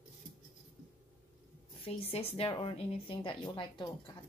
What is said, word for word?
faces there or anything that you like to cut.